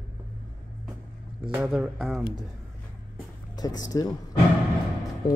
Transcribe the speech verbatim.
leather and textile.